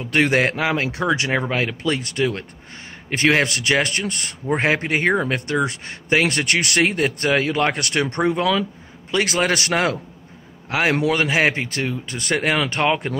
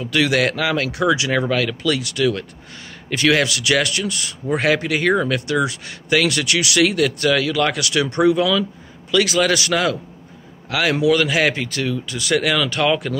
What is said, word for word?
do that, and I'm encouraging everybody to please do it. If you have suggestions, we're happy to hear them. If there's things that you see that uh, you'd like us to improve on, please let us know. I am more than happy to, to sit down and talk and